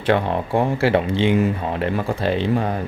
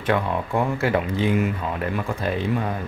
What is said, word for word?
cho họ có cái động viên họ để mà có thể mà